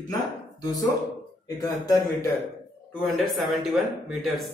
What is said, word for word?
कितना दो सौ इकहत्तर metre, two hundred seventy one metres.